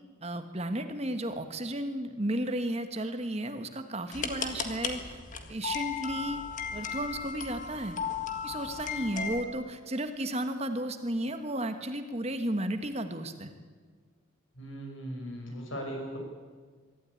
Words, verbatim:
अ, planet में जो oxygen मिल रही है, चल रही है, उसका काफ़ी बड़ा श्रेय पेशेंटली अर्थवर्म्स को भी जाता है। कोई सोचता नहीं है, वो तो सिर्फ़ किसानों का दोस्त नहीं है, वो एक्चुअली पूरे ह्यूमैनिटी का दोस्त है। हुँ, हुँ, हुँ। वो सारी वो